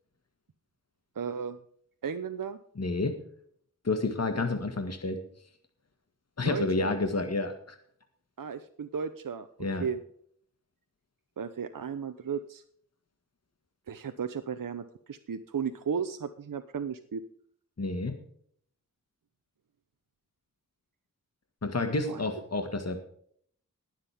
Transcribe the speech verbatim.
Äh, Engländer? Nee, du hast die Frage ganz am Anfang gestellt. Ich habe sogar ja Deutscher? gesagt, ja. Ah, ich bin Deutscher. Ja. Okay. Bei Real Madrid. Welcher hat Deutscher bei Real Madrid gespielt? Toni Kroos hat nicht in der Prem gespielt. Nee. Man vergisst Boah, auch, auch, dass er